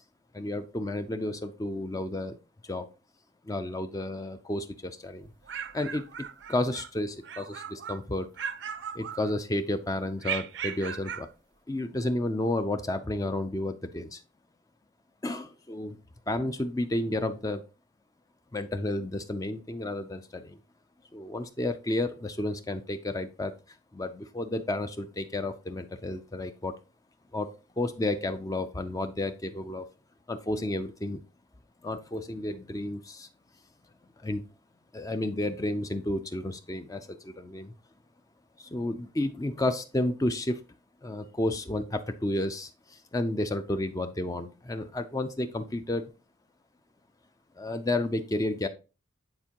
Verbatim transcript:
and you have to manipulate yourself to love the job or love the course which you're studying. And it, it causes stress, it causes discomfort, it causes hate your parents or hate yourself. You doesn't even know what's happening around you at that age. So parents should be taking care of the mental health. That's the main thing rather than studying. So once they are clear, the students can take a right path. But before that, parents should take care of the mental health, like what what course they are capable of and what they are capable of. Not forcing everything, not forcing their dreams, and I mean their dreams into children's dream as a children dream. So it, it caused them to shift uh, course one after two years, and they started to read what they want. And at once they completed, uh, there will be career gap.